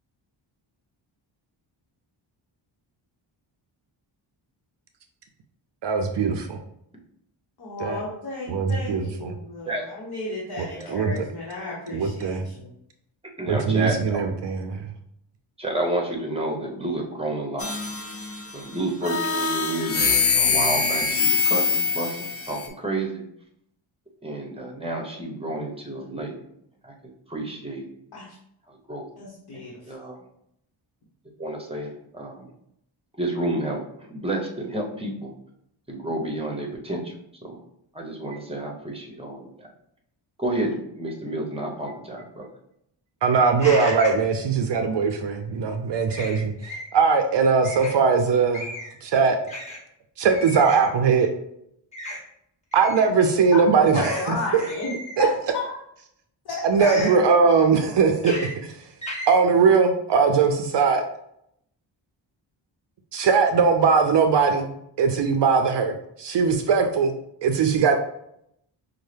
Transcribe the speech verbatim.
That was beautiful. That Oh, thank was thank beautiful. you, love. I needed that With with the encouragement. I with the appreciate you. with Now, the Chad, music and um, everything in there. Chad, I want you to know that Blue has grown a lot. When Blue first came in here a while back, she was cussing, fussing, talking crazy, and uh, now she's grown into a lady. I can appreciate I her growth, That's and uh, beautiful. just want to say um, this room have blessed and helped people to grow beyond their potential. So I just want to say I appreciate all of that. Go ahead, Mister Milton. I apologize, brother. Oh no, Blue all right, man. She just got a boyfriend, you know, man changing. All right, and uh so far as uh chat, check this out, Applehead. I've never seen nobody I never um on the real, all jokes aside, chat don't bother nobody until you bother her. She respectful until she got